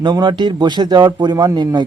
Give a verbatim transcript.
নমুনাটির বসে যাওয়ার পরিমাণ নির্ণয়